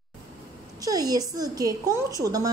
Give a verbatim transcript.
这也是给公主的吗？